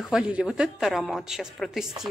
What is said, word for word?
Хвалили вот этот аромат, сейчас протестирую.